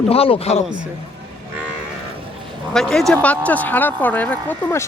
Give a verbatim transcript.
ভালো, খারাপ আছে ভাই। এই যে বাচ্চা ছাড়ার পরে এটা কত মাস